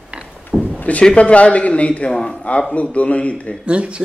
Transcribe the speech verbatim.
तो श्रीपत राय लेकिन नहीं थे वहाँ, आप लोग दोनों ही थे।